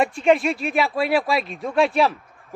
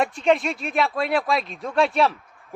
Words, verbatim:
પછી કરશું ત્યાં કોઈને કોઈ કીધું કે કેમ